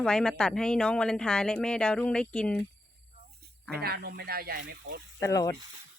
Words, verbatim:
ไว้มาตัดให้น้องวาเลนไทน์และแม่ดาวรุ่งได้กินไม่ดานมไม่ดาวใหญ่ไม่โคตรตลอด